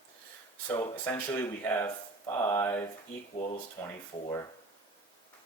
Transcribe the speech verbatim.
So essentially we have five equals twenty-four.